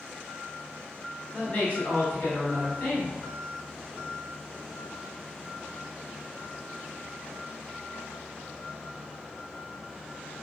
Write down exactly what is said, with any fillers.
That makes it altogether another thing.